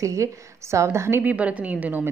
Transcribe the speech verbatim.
इसलिए सावधानी भी बरतनी इन दिनों में